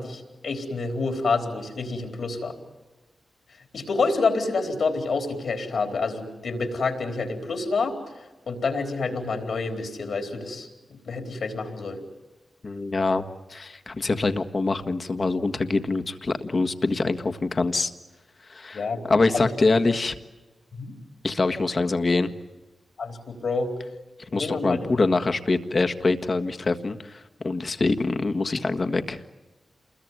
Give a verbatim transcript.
echt eine hohe Phase, wo ich richtig im Plus war. Ich bereue sogar ein bisschen, dass ich dort nicht ausgecasht habe, also den Betrag, den ich halt im Plus war, und dann hätte ich halt nochmal neu investiert, weißt du, das hätte ich vielleicht machen sollen. Hm, Ja, kannst ja vielleicht noch mal machen, wenn es nochmal so runtergeht und du zu kle- du es billig einkaufen kannst. Ja, Aber ich sag dir alles, ehrlich, ich glaube, ich muss langsam gehen. alles gut, Bro. Ich muss Gehen noch wir mit meinem mal. Bruder nachher spät, äh, später mich treffen und deswegen muss ich langsam weg.